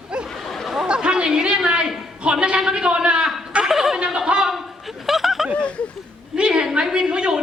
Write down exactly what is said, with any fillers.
ทำอย่างนี้ได้ยังไงขอนหน้าแข้งเขาไม่โดนนะเป็นน้ำตกทองนี่เห็นไหมวินเขาอยู่